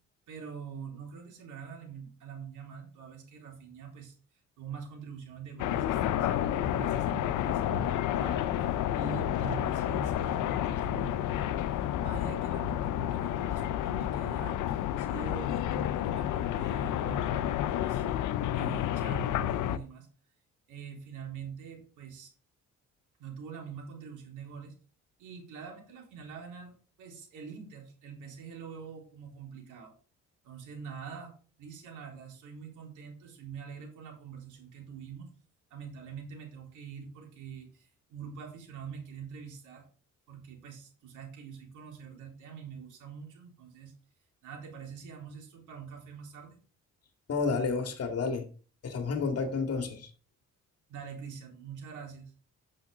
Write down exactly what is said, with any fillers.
pero no creo que se lo hagan a Lamine a Lamine Yamal, toda vez que Rafinha pues tuvo más contribuciones de gol y asistencia y asistencia en esa temporada y, y Yamal sí destaca un poquito más. Más allá de que Lamine, Lamine Yamal es un jugador que haya sido el mejor en el Ballon d'Or, pues eh, Champions League y demás, eh, finalmente pues no tuvo la misma contribución de goles y claramente la final la va a ganar pues el Inter, el P S G lo veo como complicado. Entonces nada, Cristian, la verdad estoy muy contento, estoy muy alegre con la conversación que tuvimos. Lamentablemente me tengo que ir porque un grupo de aficionados me quiere entrevistar, porque pues tú sabes que yo soy conocedor del tema y me gusta mucho. Entonces nada, ¿te parece si damos esto para un café más tarde? No, dale, Oscar, dale. Estamos en contacto entonces. Dale, Cristian, muchas gracias.